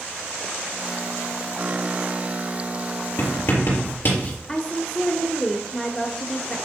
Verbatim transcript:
I sincerely believe my love to be frank.